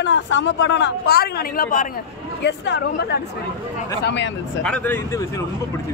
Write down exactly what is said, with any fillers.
செம படம்னா பாருங்க, நீங்களா பாருங்க. எஸ்டா ரொம்ப சாட்டிஸ்ஃபைட். செமையா இருந்துச்சு சார். படத்துல இந்த விஷயம் ரொம்ப பிடிச்சிருக்கு.